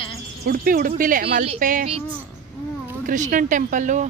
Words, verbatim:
Udupi ಉಡುಪಿಲೆ Malpe Krishnan temple